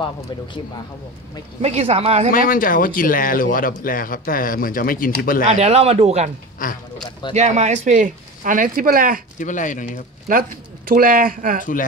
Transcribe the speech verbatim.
ว่าผมไปดูคลิปมาเขาบอกไม่กินไม่กินสามอาใช่ไหมไม่มั่นใจว่ากินแรหรือว่าดับแรครับแต่เหมือนจะไม่กินทริปเปิลแรเดี๋ยวเรามาดูกันอ่ะแยกมา เอส พี อันไหนทริปเปิลแรทริปเปิลแรอยู่ตรงนี้ครับแล้วทูแรอ่ะทูแร